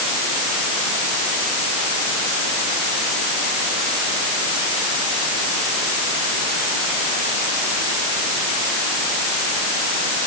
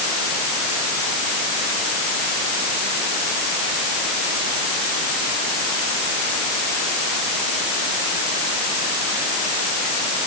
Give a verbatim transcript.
(no speech)